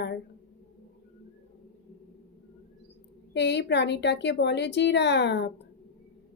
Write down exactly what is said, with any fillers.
এই প্রাণীটাকে বলে জিরাফ।